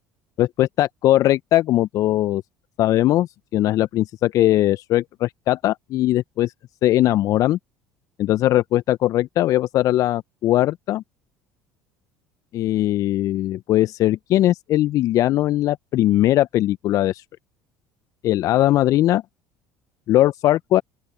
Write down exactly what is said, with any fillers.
Respuesta correcta, como todos sabemos, Fiona es la princesa que Shrek rescata y después se enamoran. Entonces, respuesta correcta. Voy a pasar a la cuarta. Y puede ser, ¿quién es el villano en la primera película de Shrek? ¿El Hada Madrina, Lord Farquaad